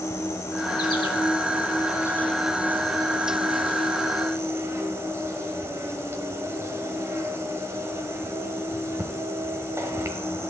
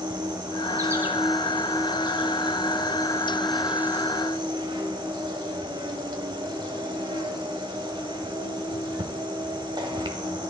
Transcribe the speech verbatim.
(no speech)